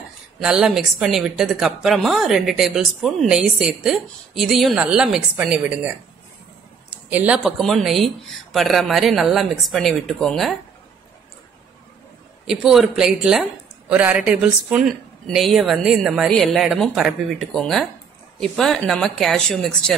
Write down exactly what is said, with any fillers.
நல்லா மிக்ஸ் பண்ணி விட்டதுக்கு அப்புறமா ரெண்டு டேபிள் ஸ்பூன் நெய் சேர்த்து இதையும் நல்லா மிக்ஸ் பண்ணி விடுங்க. எல்லா பக்கமும் நெய் படுற மாதிரி நல்லா மிக்ஸ் பண்ணி விட்டுக்கோங்க. இப்போ ஒரு பிளேட்ல ஒரு அரை டேபிள் ஸ்பூன் நெய்யை வந்து இந்த மாதிரி எல்லா இடமும் பரப்பி விட்டுக்கோங்க. இப்போ நம்ம கேஷ்யூ மிக்ஸ்சர்